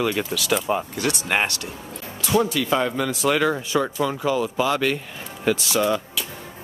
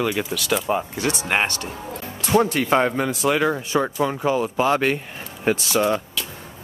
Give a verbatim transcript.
Really get this stuff off because it's nasty. twenty-five minutes later, a short phone call with Bobby. It's uh,